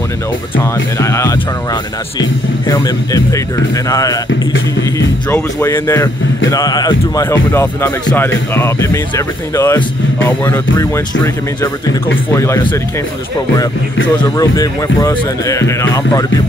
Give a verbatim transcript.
Going into overtime, and I, I turn around and I see him and, and pay dirt, and I he, he, he drove his way in there, and I, I threw my helmet off, and I'm excited. Um, it means everything to us. Uh, we're in a three-win streak. It means everything to Coach Foye. Like I said, he came from this program, so it's a real big win for us, and, and, and I'm proud to be a part of it.